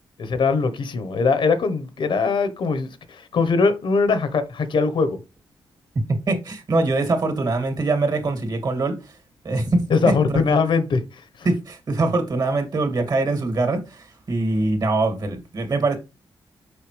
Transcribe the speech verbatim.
Ese era loquísimo. Era, era, con, era como, si- como si uno, uno era hacka- hackear el juego. No, yo desafortunadamente ya me reconcilié con LOL. Entonces, Desafortunadamente. sí, desafortunadamente volví a caer en sus garras. Y no, pero me, me parece.